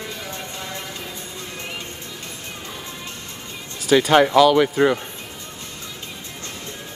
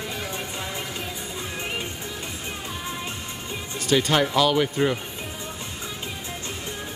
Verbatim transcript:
Stay tight all the way through.